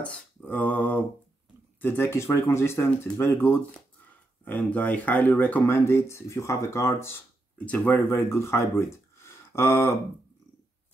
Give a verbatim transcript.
Uh, the deck is very consistent, it's very good, and I highly recommend it if you have the cards. It's a very very good hybrid. Uh,